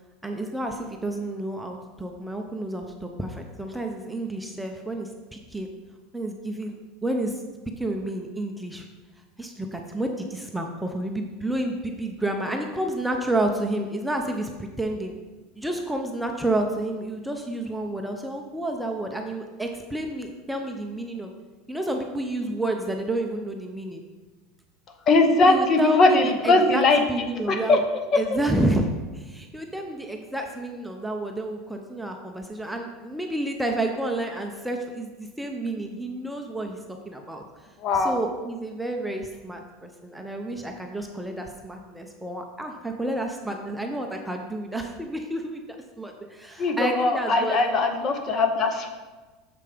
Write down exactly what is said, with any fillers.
And it's not as if he doesn't know how to talk. My uncle knows how to talk perfect. Sometimes it's English self when he's speaking, when he's giving, when he's speaking with me in English. I used to look at him. What did this man come from? Maybe blowing B B grammar, and it comes natural to him. It's not as if he's pretending. It just comes natural to him. You just use one word. I'll say, "Oh, what was that word?" And he will explain me, tell me the meaning of. You know, some people use words that they don't even know the meaning. He will Exactly, tell before me they the because they exact like meaning of it. that exact. He will tell me the exact meaning of that word. Then we'll continue our conversation. And maybe later, if I go online and search, it's the same meaning. He knows what he's talking about. So Wow. he's a very, very smart person. And I wish I can just collect that smartness for ah, if I collect that smartness, I know what I can do with that with that smartness. Me, And go I think that's I, what I, I'd love to have that